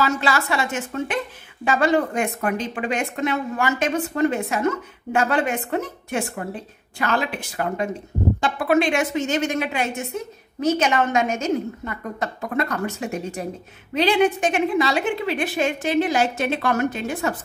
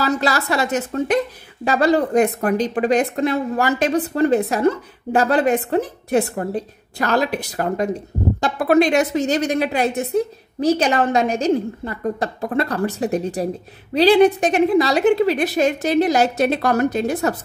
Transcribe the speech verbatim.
One glass అలా చేసుకుంటే double వేసుకోండి. ఇప్పుడు వేసుకునే వన్ టేబుల్ స్పూన్ వేసాను, డబల్ వేసుకుని చేసుకోండి. చాలా టేస్ట్గా ఉంటుంది. తప్పకుండా ఈ రెసిపీ ఇదే విధంగా ట్రై చేసి మీకు ఎలా ఉందనేది నాకు తప్పకుండా కామెంట్స్లో తెలియజేయండి. వీడియో నచ్చితే కనుక నలుగురికి వీడియో షేర్ చేయండి, లైక్ చేయండి, కామెంట్ చేయండి, సబ్స్క్రైబ్